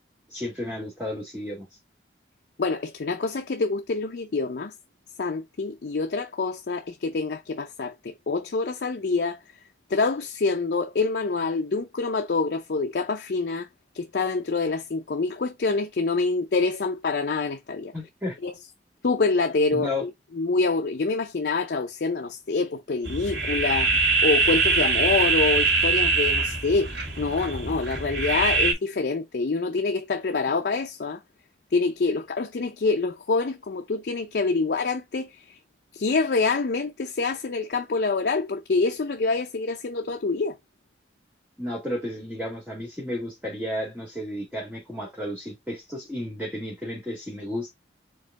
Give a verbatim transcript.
Siempre me han gustado los idiomas. Bueno, es que una cosa es que te gusten los idiomas, Santi, y otra cosa es que tengas que pasarte ocho horas al día traduciendo el manual de un cromatógrafo de capa fina que está dentro de las cinco mil cuestiones que no me interesan para nada en esta vida. Es súper latero, No, muy aburrido. Yo me imaginaba traduciendo, no sé, pues películas o cuentos de amor o historias de, no sé. No, no, no, la realidad es diferente y uno tiene que estar preparado para eso, ¿ah? Tiene que, los cabros tienen que, los jóvenes como tú tienen que averiguar antes qué realmente se hace en el campo laboral, porque eso es lo que vayas a seguir haciendo toda tu vida. no, pero pues digamos, a mí sí me gustaría, no sé, dedicarme como a traducir textos independientemente de si me gusta